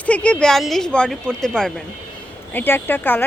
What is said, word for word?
থেকে বিয়াল্লিশ বডি পরতে পারবেন। এটা একটা কালার।